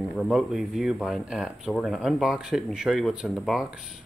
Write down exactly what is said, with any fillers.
remotely view by an app. So we're going to unbox it and show you what's in the box.